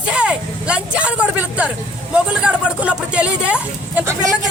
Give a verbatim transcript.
లంచాలు కూడా పిలుస్తారు. మొగులు కాడ పడుకున్నప్పుడు తెలియదే ఎంత పిల్లకి